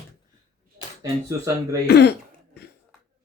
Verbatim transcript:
and Susan Gray.